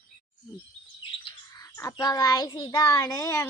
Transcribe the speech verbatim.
അപ്പോൾ ഗായ്സ് ഇതാണ്